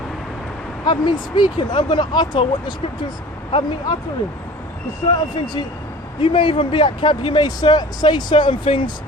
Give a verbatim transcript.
have me speaking. I'm going to utter what the scriptures have me uttering. Because certain things, you, you may even be at camp, you may say certain things